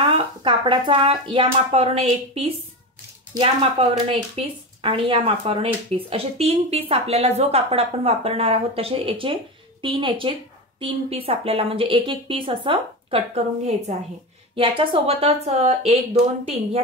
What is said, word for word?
कापडाचा या मापावरून एक पीस, या मापावरून एक पीस आणि या मापावरून एक पीस, असे तीन पीस आपल्याला जो कापड आपण वापरणार आहोत तसे याचे तीन याचे तीन पीस आपल्याला म्हणजे एक एक पीस असं कट करून घ्यायचं आहे. याच्या सोबतच एक दोन तीन या